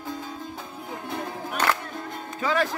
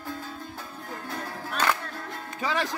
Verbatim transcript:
Kör aşağı.